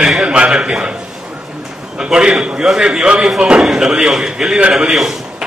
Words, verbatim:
ಮಾತಾಡ್ತೀನಿ ನಾನು. ಕೊಡಿ ಇವಾಗ ಇವಾಗ ಇನ್ಫಾರ್ಮ್ ಮಾಡಿದ್ದೀನಿ ಡಬ್ಲ್ಯೂ ಗೆ. ಎಲ್ಲಿದೆ ಡಬ್ಲ್ಯೂ?